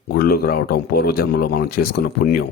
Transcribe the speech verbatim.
గుడిలోకి రావటం పూర్వజన్మలో మనం చేసుకున్న పుణ్యం.